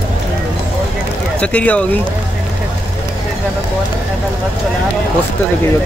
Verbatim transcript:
Sa Kiryogi. Posta sa Kiryogi.